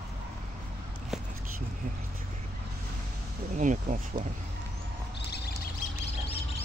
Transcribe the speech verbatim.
Que merda. Eu não me conformo.